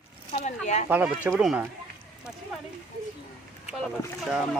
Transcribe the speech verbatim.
巴拉巴吃不动呢。巴拉巴吃嘛。